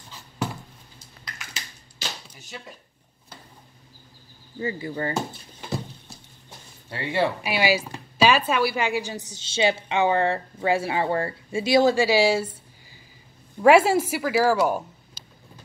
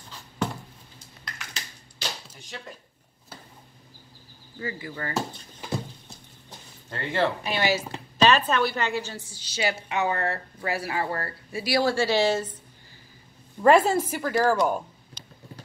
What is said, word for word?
and ship it. You're a goober. There you go. Anyways, that's how we package and ship our resin artwork. The deal with it is resin's super durable.